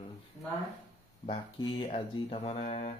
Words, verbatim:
নাই বাকী আজি তাৰমানে